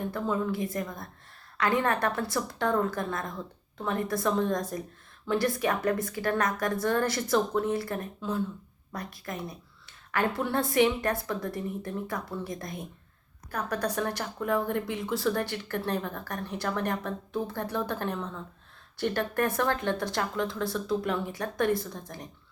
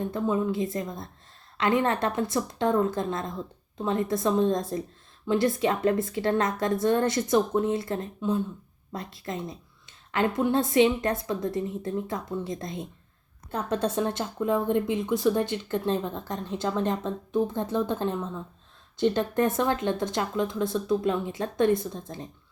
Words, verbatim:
नंतर मळून घ्यायचं आहे बघा. आणि ना आता आपण चपटा रोल करणार आहोत. तुम्हाला इथं समजलं असेल, म्हणजेच की आपल्या बिस्किटांना आकार जर अशी चौकोनी येईल का नाही म्हणून, बाकी काही नाही. आणि पुन्हा सेम त्याच पद्धतीने इथं मी कापून घेत आहे. कापत असताना चाकूला वगैरे बिलकुलसुद्धा चिटकत नाही बघा, कारण ह्याच्यामध्ये आपण तूप घातलं होतं का नाही म्हणून चिटकते असं वाटलं तर चाकूला थोडंसं तूप लावून घेतलं तरीसुद्धा चालेल.